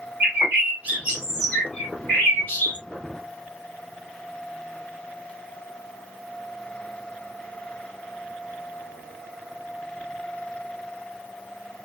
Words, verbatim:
(no speech)